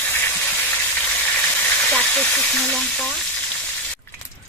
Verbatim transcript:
চারটে শুকনো লঙ্কা,